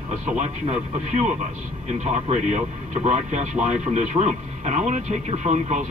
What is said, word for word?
a selection of a few of us in talk radio to broadcast live from this room. And I want to take your phone calls